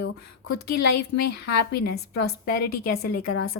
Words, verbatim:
हो, खुद की लाइफ में हैप्पीनेस, प्रॉस्पेरिटी कैसे लेकर आ सकते